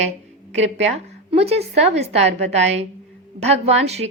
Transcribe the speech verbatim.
कृपया मुझे सविस्तार बताएं। भगवान श्री